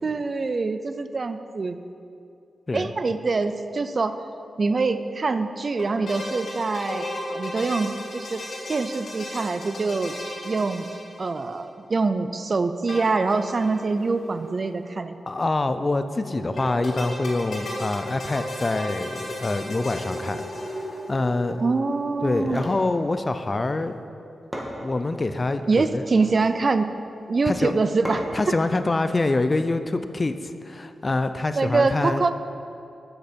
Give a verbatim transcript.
对，就是这样子。诶，对。那你这就是说你会看剧，然后你都是在你都用就是电视机看，还是就用呃用手机啊，然后上那些 U 管之类的看呢？啊，我自己的话一般会用啊、呃 iPad 在呃油管上看，嗯、对，然哦，后我小孩儿，我们给他也有的，挺喜欢看 他喜 YouTube 的是吧？他喜欢看动画片，有一个 YouTube Kids，呃，他喜那个 欢看 Coco